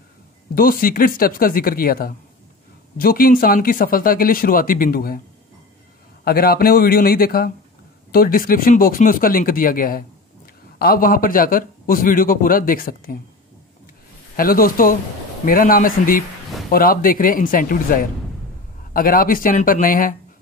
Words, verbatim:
दो secret steps का जिक्र किया था जो कि इंसान की सफलता के लिए शुरुआती बिंदु है। अगर आपने वो वीडियो नहीं देखा तो डिस्क्रिप्शन बॉक्स में उसका लिंक दिया गया है, आप वहां पर जाकर उस वीडियो को पूरा देख सकते हैं। हेलो दोस्तों, मेरा नाम है संदीप और आप देख रहे हैं इंसेंटिव डिज़ायर। अगर आप इस चैनल पर नए हैं